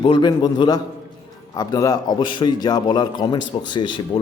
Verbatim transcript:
বলবেন বন্ধুরা, আপনারা অবশ্যই যা বলার কমেন্টস বক্সে এসে বলবেন।